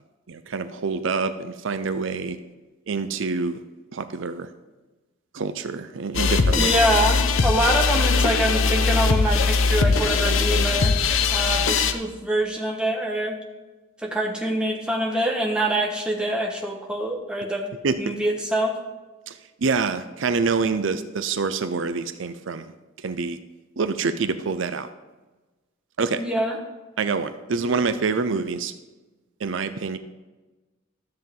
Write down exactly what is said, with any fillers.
you know, kind of hold up and find their way into popular culture in, in different ways? Yeah, a lot of them, it's like I'm thinking of them, I picture like whatever meme or uh, the spoof version of it, or the cartoon made fun of it, and not actually the actual quote or the movie itself. Yeah, kind of knowing the, the source of where these came from can be a little tricky to pull that out. Okay. Yeah. I got one. This is one of my favorite movies, in my opinion.